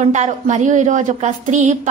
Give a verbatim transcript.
ఉంటారు. మరియు ఈరోజు ఒక స్త్రీ